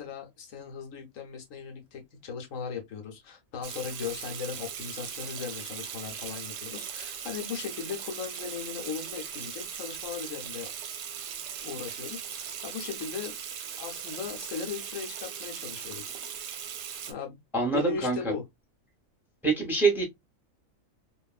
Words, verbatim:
Mesela sitenin hızlı yüklenmesine yönelik teknik çalışmalar yapıyoruz. Daha sonra görsellerin optimizasyonu üzerine çalışmalar falan yapıyoruz. Hani bu şekilde kullanıcı deneyimini olumlu etkileyecek çalışmalar üzerinde uğraşıyoruz. Ha, bu şekilde aslında siteleri üst sıraya çıkartmaya çalışıyoruz. Ha, Anladım kanka. Bu. Peki bir şey değil.